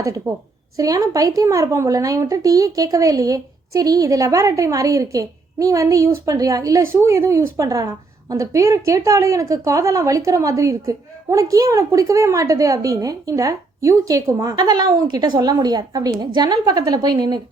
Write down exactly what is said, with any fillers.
பார்த்துட்டு போ. சரியான பைத்தியமாக இருப்பான் போல. நான் இவன்கிட்ட டீயே கேட்கவே இல்லையே. சரி, இது லெபார்டரி மாதிரி இருக்கே, நீ வந்து யூஸ் பண்ணுறியா இல்லை ஷூ எதுவும் யூஸ் பண்ணுறானா? அந்த பேரை கேட்டாலே எனக்கு காதெல்லாம் வலிக்கிற மாதிரி இருக்குது. உனக்கு ஏன் அவனை பிடிக்கவே மாட்டுது அப்படின்னு இந்த யூ கேட்குமா? அதெல்லாம் உன்கிட்ட சொல்ல முடியாது அப்படின்னு ஜன்னல் பக்கத்தில் போய் நின்று